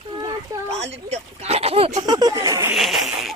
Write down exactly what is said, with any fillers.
കാലിന്റെ